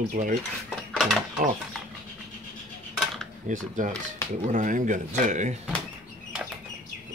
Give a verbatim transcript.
blow come off. Yes, it does. But what I am going to do